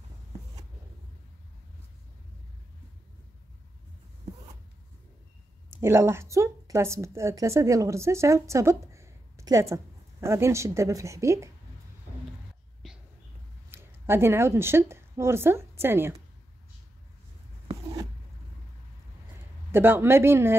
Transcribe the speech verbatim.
الا لاحظتوا طلعت ثلاثه ديال الغرزات عاود تهبط بثلاثه. غادي نشد دابا في الحبيك، غادي نعاود نشد الغرزه الثانيه. دابا ما بين